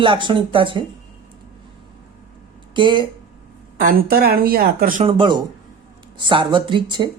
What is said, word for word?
લાક્ષણિકતા છે કે આંતરાણવીય આકર્ષણ બળો સાર્વત્રિક છે